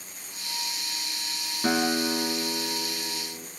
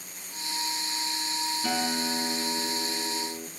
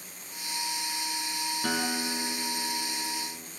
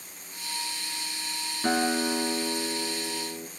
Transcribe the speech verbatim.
(no speech)